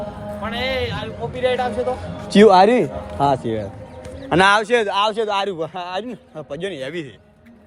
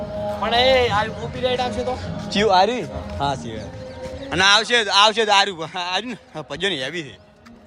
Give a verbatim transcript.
પણ એ આ કોપીરાઈટ આવશે તો ચિયો આરી હા છે અને આવશે આવશે આર્યું આર્યું ને ભજન હેવી છે